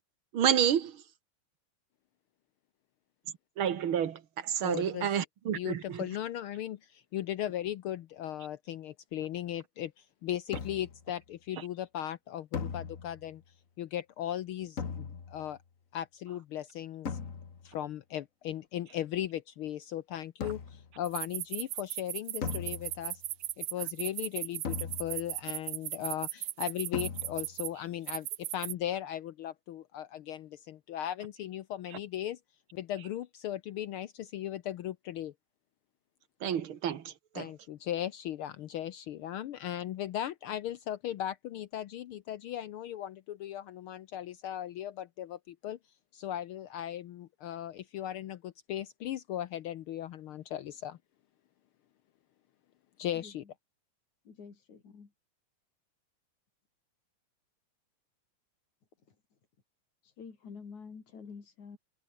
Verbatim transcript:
money like that. Oh, it Sorry. was I, beautiful. No, no, I mean, you did a very good uh, thing explaining it. It basically it's that if you do the part of Guru Paduka, then you get all these uh, absolute blessings from ev- in in every which way. So thank you, uh, Vani ji, for sharing this today with us. It was really, really beautiful, and uh, I will wait. Also, I mean, I've, if I'm there, I would love to uh, again listen to. I haven't seen you for many days with the group. So it will be nice to see you with the group today. thank you, thank you, thank Thank you. Jai Shri Ram, Jai Shri Ram. And with that, I will circle back to Neetaji. Neetaji, I know you wanted to do your Hanuman Chalisa earlier, but there were people. So I will, I'm, uh, if you are in a good space, please go ahead and do your Hanuman Chalisa. Jai Shri Ram. Jai Shri Ram. Shri Hanuman Chalisa.